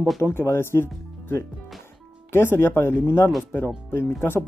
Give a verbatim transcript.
botón que va a decir qué sería para eliminarlos, pero en mi caso